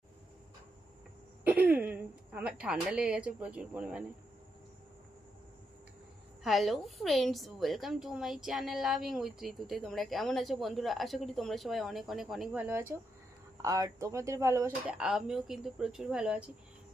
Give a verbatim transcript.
আমার ঠান্ডা লেগে গেছে প্রচুর পরিমাণে। Hello friends, welcome to my channel loving with ঋতুতে। তোমরা কেমন আছো বন্ধুরা? আশা করি তোমরা সবাই অনেক অনেক অনেক ভালো আছো, আর তোমাদের ভালোবাসাতে আমিও কিন্তু প্রচুর ভালো আছি।